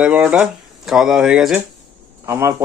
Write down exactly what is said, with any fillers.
এগারোটা খাওয়া দাওয়া হয়ে গেছে আমার।